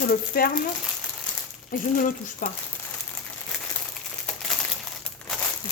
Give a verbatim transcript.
Je le ferme et je ne le touche pas.